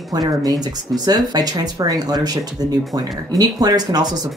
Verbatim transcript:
pointer remains exclusive by transferring ownership to the new pointer. Unique pointers can also support